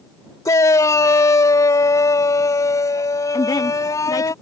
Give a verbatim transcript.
And then, like